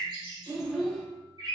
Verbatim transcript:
Mm-hmm.